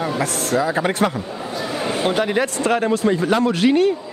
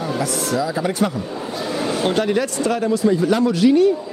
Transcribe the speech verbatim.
Was? Ja, kann man nichts machen. Und dann die letzten drei, da muss man Lamborghini,